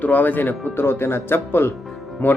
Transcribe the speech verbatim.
કૂતરો આવે છે ને કૂતરો તેના ચપ્પલ